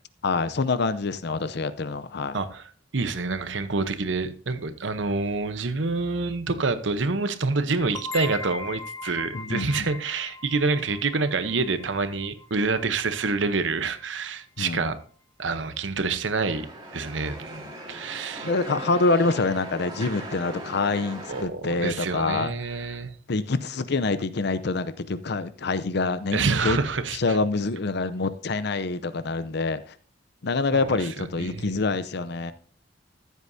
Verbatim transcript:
はい。そんな感じですね。私がやってるのは。はい。あ、いいですね。なんか健康的で。なんか、あのー自分とかだと、自分もちょっと本当ジム行きたいなとは思いつつ、全うん。然行けてなくて、結局なんか家でたまに腕立て伏せするレベルうん。しか、あの、筋トレしてないですね。でかハードルありますよね。なんかね、ジムってなると会員作っそうでてとすよか、ね。で、生き続けないといけないと、なんか結局か、会費がね、月そう謝がむず、なんかもったいないとかなるんで、なかなかやっぱりちょっそうですよと生きづね。らいですよね。